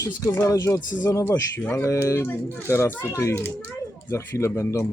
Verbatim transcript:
Wszystko zależy od sezonowości, ale teraz tutaj za chwilę będą